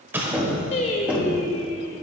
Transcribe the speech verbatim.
(no speech)